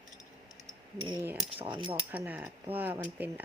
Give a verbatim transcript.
มีอักษรบอกขนาดว่ามันเป็น